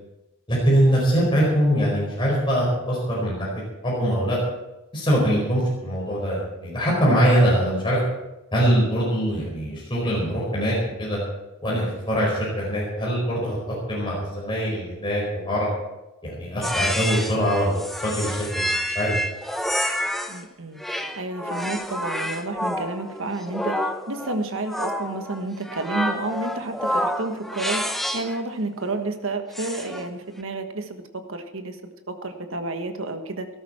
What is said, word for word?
لكن النفسية بتاعتهم يعني مش عارف بقى تتأثّر من ناحية حُبّهم أو لأ، لسه ما بيّنتهمش في الموضوع ده يعني، ده حتى معايا أنا، أنا مش عارف هل برضه يعني الشغل لمّا أروح هناك وكده وأنقل فرع الشركة هناك، هل برضه هاتأقلم مع الزمايل اللي هناك وهاعرف يعني أسمع الجو بسرعة والّا هتواجه مشاكل؟ مش عارف. إمم، إمم. أيوه أنا فاهماك طبعًا، واضح من كلامك فعلًا إن أنت لسه مش عارف أصلًا مثلًا إن أنت تكلمهم أو إن أنت حتى شاركتهم في القرار، يعني واضح إن القرار لسه في يعني في دماغك، لسه بتفكّر فيه، لسه بتفكّر في تبعياته أو كده.